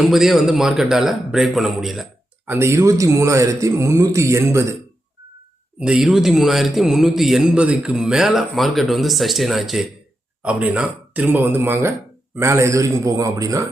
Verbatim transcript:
ஒன்பதே வந்து மார்க்கெட்டால் பிரேக் பண்ண முடியல. அந்த இருபத்தி மூணாயிரத்தி முந்நூற்றி எண்பது இந்த இருபத்தி மூணாயிரத்தி முந்நூற்றி எண்பதுக்கு மேலே மார்க்கெட் வந்து சஸ்டெயின் ஆச்சு அப்படின்னா திரும்ப வந்து வாங்க மேலே எது வரைக்கும் போகும் அப்படின்னா